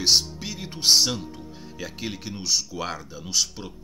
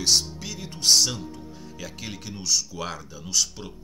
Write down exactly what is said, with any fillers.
O Espírito Santo é aquele que nos guarda, nos protege.